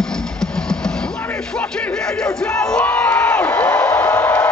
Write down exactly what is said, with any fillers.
Let me fucking hear you down loud!